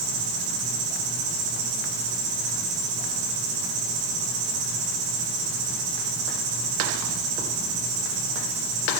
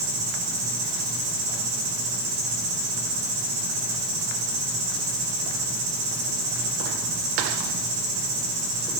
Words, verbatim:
(no speech)